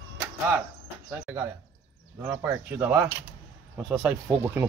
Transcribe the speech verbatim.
Cara, sabe, galera? Deu uma partida lá, começou a sair fogo aqui no